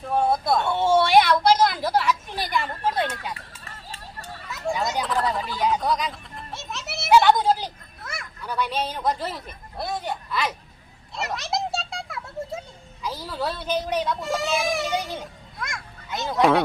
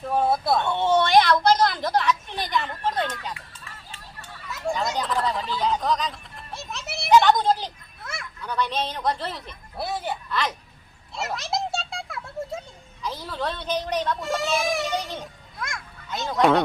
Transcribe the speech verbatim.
ચોળો તો ઓય આ ઉપર તો આમ જો તો હાથ નહીં કે આમ ઉપર તો નથી આતો રાવા દે અમારા ભાઈ વડી જાય તો કાંગ એ ભાઈ એ બાબુ ચોટલી હા મારો ભાઈ મેં એનું ઘર જોયું છે જોયું છે હાલ એ ભાઈ બન કહેતા હતા બાબુ ચોટલી આ એનું જોયું છે ઈવડે બાબુ ચોટલી રોટલી કરી છે ને હા આ એનું ઘર